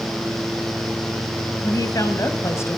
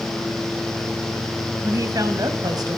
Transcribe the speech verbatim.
Read from the first one.